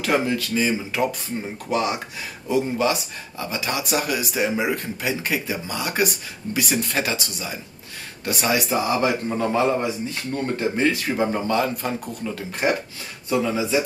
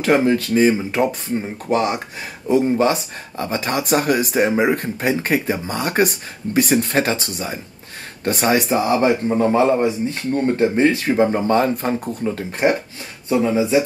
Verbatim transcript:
Buttermilch nehmen, einen Topfen, einen Quark, irgendwas. Aber Tatsache ist, der American Pancake, der mag es, ein bisschen fetter zu sein. Das heißt, da arbeiten wir normalerweise nicht nur mit der Milch, wie beim normalen Pfannkuchen und dem Crepe, sondern da setzt